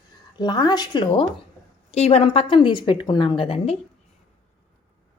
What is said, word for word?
లాస్ట్లో ఇవి మనం పక్కన తీసి పెట్టుకున్నాం కదండి,